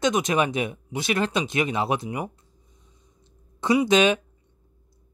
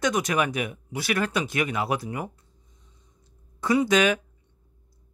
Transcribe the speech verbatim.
그때도 제가 이제 무시를 했던 기억이 나거든요. 근데